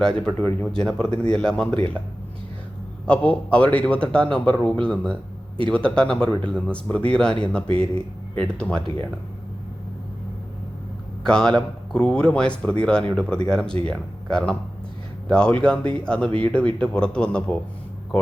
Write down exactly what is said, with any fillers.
പരാജയപ്പെട്ടു കഴിഞ്ഞു. ജനപ്രതിനിധിയല്ല, മന്ത്രിയല്ല. അപ്പോൾ അവരുടെ ഇരുപത്തെട്ടാം നമ്പർ റൂമിൽ നിന്ന് ഇരുപത്തെട്ടാം നമ്പർ വീട്ടിൽ നിന്ന് സ്മൃതി ഇറാനി എന്ന പേര് എടുത്തു മാറ്റുകയാണ്. കാലം ക്രൂരമായ സ്മൃതി ഇറാനിയുടെ പ്രതികാരം ചെയ്യുകയാണ്. കാരണം രാഹുൽ ഗാന്ധി അന്ന് വീട് വിട്ട് പുറത്തു വന്നപ്പോൾ